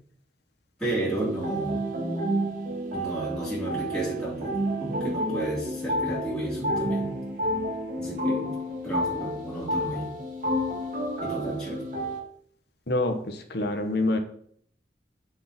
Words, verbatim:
pero no, no, no si no enriquece tampoco, porque no puedes ser creativo y eso también. Así que trabajo con monótono y, y no tan chévere. No, pues claro, muy mal.